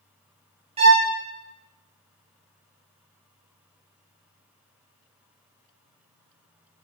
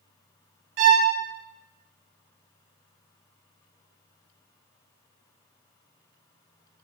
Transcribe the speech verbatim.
(no speech)